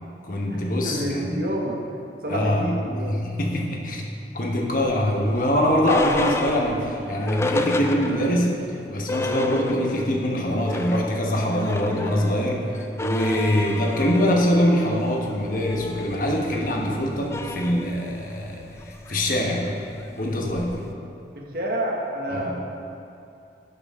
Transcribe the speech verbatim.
كنت بص. الرياضة صلاح اه. الدين. كنت مقاطع، وانا برضه على فكرة وانا صغير يعني، يعني لو قلت كتير من المدارس، بس وانا صغير برضه قلت كتير من الحضانات، يعني رحت كذا حضانه برضه وانا صغير. وطب كلمني بقى نفسك من الحضانات والمدارس وكده، انا عايزك تكلمني عن طفولتك في ال- في الشارع وانت صغير. في الشارع اه. أنا